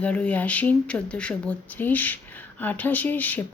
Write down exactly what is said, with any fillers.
এগারোই আশ্বিন চোদ্দোশো বত্রিশ, আঠাশে সেপ্টেম্বর